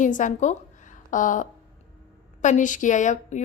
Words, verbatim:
इंसान को पनिश किया या